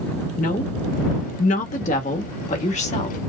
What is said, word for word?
No, not the devil, but yourself.